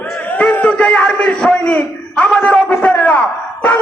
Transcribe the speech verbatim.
কিন্তু যে আর্মির সৈনিক আমাদের অফিসাররা